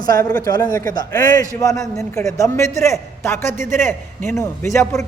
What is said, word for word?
ಸಾಹೇಬ್ರಿಗೂ challenge ಹಾಕಿದ್ದ, ಏ ಶಿವಾನಂದ್, ನಿನ್ನ ಕಡೆ ದಮ್ಮಿದ್ರೆ ತಾಕತ್ತಿದ್ರೆ ನೀನು ಬಿಜಾಪುರಕ್ಕೆ